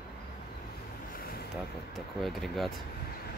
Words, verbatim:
Так вот, такой агрегат.